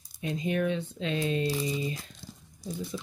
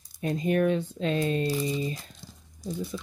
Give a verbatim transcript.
And here's a, is this a